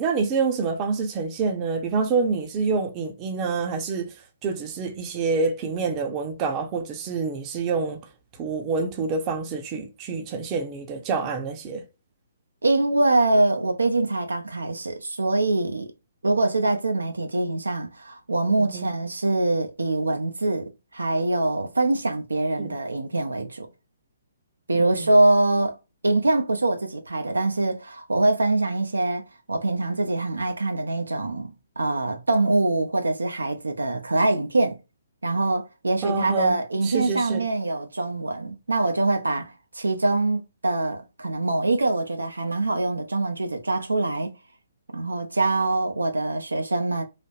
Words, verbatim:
那你是用什么方式呈现呢？比方说你是用影音啊，还是就只是一些平面的文稿啊，或者是你是用图文图的方式去去呈现你的教案那些？因为我毕竟才刚开始，所以如果是在自媒体经营上，我目嗯哼。前是以文字还有分享别人的影片为主。比如嗯说，影片不是我自己拍的，但是我会分享一些我平常自己很爱看的那种呃动物或者是孩子的可爱影片，然后也许它的嗯哼，是影片上是是。面有中文，那我就会把其中的可能某一个我觉得还蛮好用的中文句子抓出来，然后教我的学生们